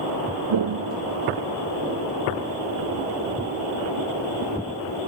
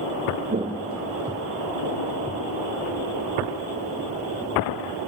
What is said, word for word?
(no speech)